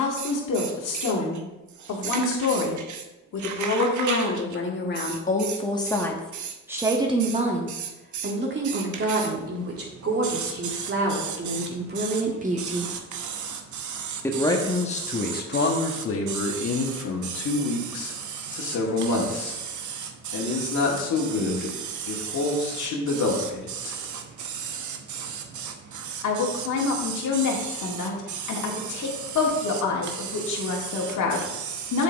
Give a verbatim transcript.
The house was built of stone, of one story, with a broad veranda running around all four sides, shaded in vines, and looking on a garden in which gorgeous hued flowers bloomed in brilliant beauty. It ripens to a stronger flavor in from two weeks to several months, and is not so good if holes should develop in it. I will climb up into your nest, Sunlight, and I will take both your eyes of which you are so proud.